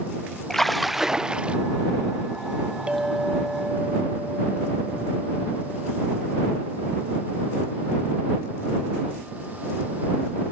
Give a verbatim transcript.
(no speech)